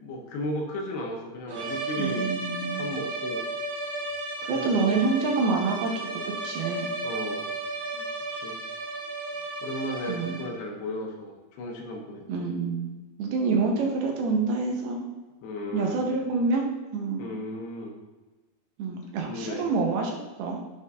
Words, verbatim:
뭐 규모가 크진 않아서 그냥 우리끼리 음. 밥 먹고. 그래도 너네 형제가 많아 가지고 그치? 어 그치. 오랜만에 음. 친구들 모여서 좋은 시간 보냈지. 음. 우린 이모들 그래도 온다 해서 음. 여섯 일곱 명? 음. 음. 음. 야, 술은 뭐 마셨어?